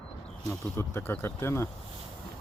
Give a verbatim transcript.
А тут от така картина.